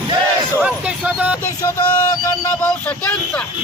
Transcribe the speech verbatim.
सत्यशोधक सत्यशोधक अण्णाभाऊ साठेंचा